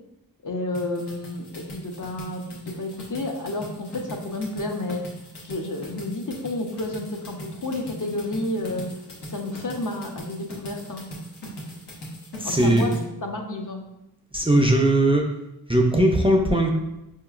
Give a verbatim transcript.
et, euh, et de ne pas, de pas écouter, alors qu'en fait ça pourrait me plaire, mais je, je, je me dis des fois on cloisonne peut-être un peu trop les catégories, euh, ça nous ferme à, à des découvertes. Hein. Enfin, c'est... moi, ça m'arrive. C'est, je, je comprends le point